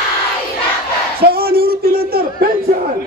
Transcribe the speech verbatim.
सेवानिवृत्तीनंतर पेन्शन